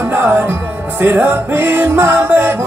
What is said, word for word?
night. I sit up in my bed.